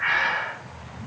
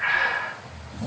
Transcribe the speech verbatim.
(no speech)